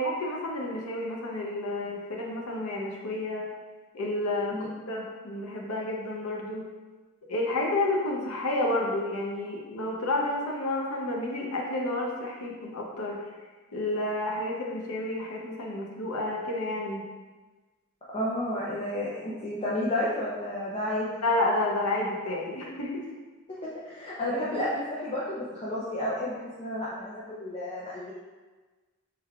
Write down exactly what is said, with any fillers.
ممكن مثلا المشاوي، مثلا الفراخ مثلا وهي مشوية، الكفتة بحبها جدا برضو. الحاجات اللي هي بتكون صحية برضو، يعني لو طلعنا مثلا إن أنا مثلا بميل للأكل اللي هو الصحي يكون أكتر، الحاجات المشاوي، الحاجات مثلا المسلوقة كده يعني. اه، إيه، انتي بتعملي دايت ولا ده عادي؟ لا لا، ده ده العادي بتاعي. انا بحب الاكل الصحي برضو، بس خلاص في اوقات بحس ان انا لا، انا عايزه اكل آه، مقليات.